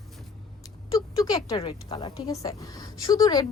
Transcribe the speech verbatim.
টুকটুকে একটা red colour, ঠিক আছে? শুধু রেড